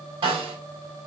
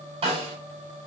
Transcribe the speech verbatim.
(no speech)